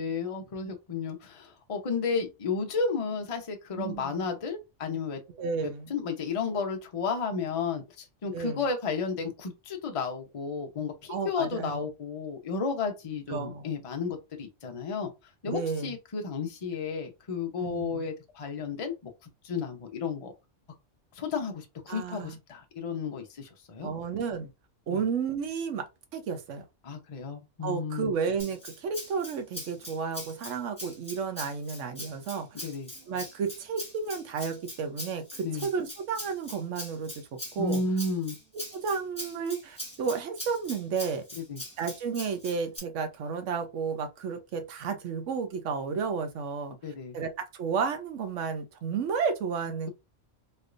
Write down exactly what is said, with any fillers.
네. 어 그러셨군요. 어 근데 요즘은 사실 그런 음. 만화들 아니면 웹 네. 웹툰 뭐 이제 이런 거를 좋아하면 좀 네. 그거에 관련된 굿즈도 나오고 뭔가 어 피규어도 맞아요. 나오고 여러 가지 좀 그쵸. 예 많은 것들이 있잖아요. 근데 네. 혹시 그 당시에 음. 그거에 관련된 뭐 굿즈나 뭐 이런 거 막 '소장하고 싶다. 구입하고 아. 싶다.' 이런 거 있으셨어요? 저는 네. 온리 막 책이었어요. 아 그래요? 어 그 음. 외에는 그 캐릭터를 되게 좋아하고 사랑하고 이런 아이는 아니어서 네네. 정말 그 책이면 다였기 때문에 그 네. 책을 소장하는 것만으로도 좋고 음. 소장을 또 했었는데 네네. 나중에 이제 제가 결혼하고 막 그렇게 다 들고 오기가 어려워서 네네. 제가 딱 좋아하는 것만 정말 좋아하는